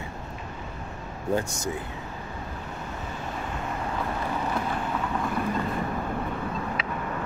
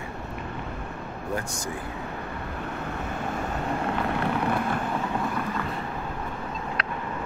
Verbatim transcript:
Let's see.